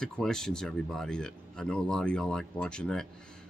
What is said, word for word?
the questions, everybody. That I know a lot of y'all like watching that.